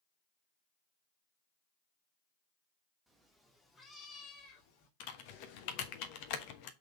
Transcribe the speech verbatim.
(no speech)